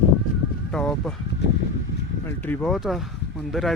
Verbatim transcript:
top military ਬਹੁਤ ਆ ਮੰਦਰ ਆ